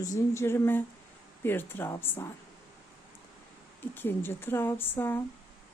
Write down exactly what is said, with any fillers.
zincirimi, bir trabzan, ikinci trabzan,